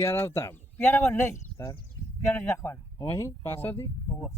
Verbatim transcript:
પ્યાર આવતા પ્યાર આવવા નહીં પ્યાર જ રાખવાનું અહીં પાછળથી